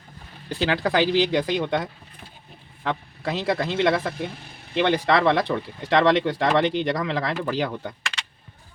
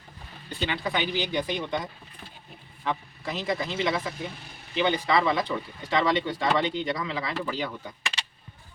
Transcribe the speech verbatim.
इसकी नट का साइज भी एक जैसा ही होता है, आप कहीं का कहीं भी लगा सकते हैं, केवल स्टार वाला छोड़ के। स्टार वाले को स्टार वाले की जगह में लगाएं तो बढ़िया होता है।